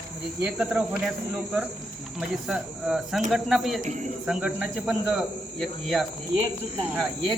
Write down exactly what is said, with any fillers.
म्हणजे एकत्र होण्यास लवकर म्हणजे स संघटना संघटनाचे पण एक हे असते, एक हां एक